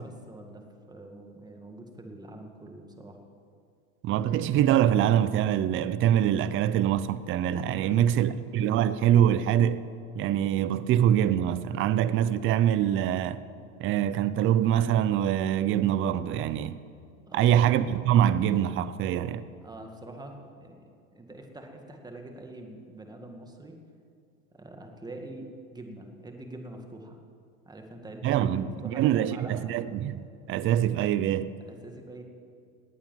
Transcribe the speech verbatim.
بس ولا في يعني موجود في العالم كله بصراحة. ما اعتقدش في دولة في العالم بتعمل بتعمل الأكلات اللي مصر بتعملها، يعني ميكس الأكل اللي هو الحلو والحادق. يعني بطيخ وجبنة مثلا، عندك ناس بتعمل آه، آه، كانتالوب مثلا وجبنة برضه يعني. أي حاجة اه بتحطها مع الجبنة حرفيا يعني. اه انا بصراحة يعني انت افتح افتح تلاجة اي بني ادم مصري، آه، هتلاقي جبنة، علبة جبنة مفتوحة. عارف انت علبة أيوة، الجبنة المفتوحة اللي الجبنة هي ده شيء بمعلقة؟ أساسي يعني، أساسي في أي بيت. اساسي في اي